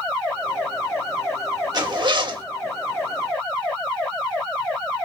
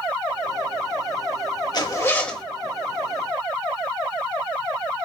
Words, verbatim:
(no speech)